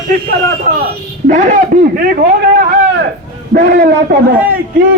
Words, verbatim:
ठीक कर रहा था, ठीक हो गया है।